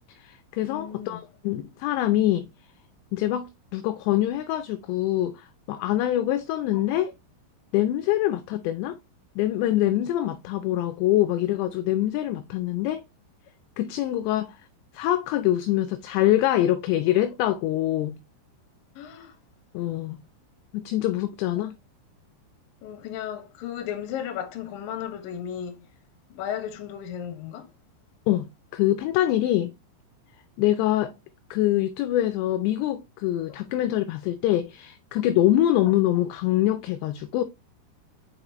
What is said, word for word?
그래서 어떤 음. 사람이 이제 막 누가 권유해가지고 막 안 하려고 했었는데 냄새를 맡았댔나? 냄, 냄새만 맡아보라고 막 이래가지고 냄새를 맡았는데 그 친구가 사악하게 웃으면서 잘 가 이렇게 얘기를 했다고. 어, 진짜 무섭지 않아? 어, 그냥 그 냄새를 맡은 것만으로도 이미 마약에 중독이 되는 건가? 어, 그 펜타닐이 내가 그 유튜브에서 미국 그 다큐멘터리 봤을 때 그게 너무너무너무 강력해가지고